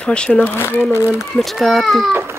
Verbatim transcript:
Voll schöne Wohnungen mit Garten.